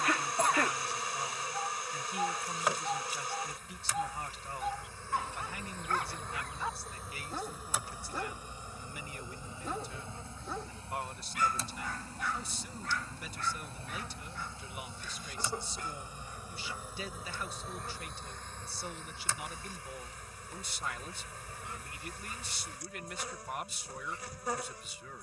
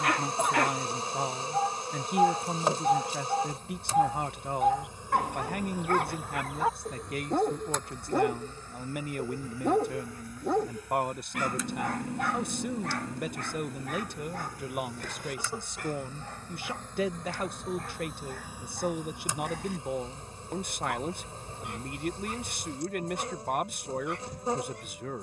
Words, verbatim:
does not rise and fall, and here Cornwall isn't trusted, beats no heart at all, by hanging woods and hamlets that gaze through orchards down, while many a windmill turning, and far discovered town. How soon, better so than later, after long disgrace and scorn, you shot dead the household traitor, the soul that should not have been born. Silence immediately ensued, and Mister Bob Sawyer was observed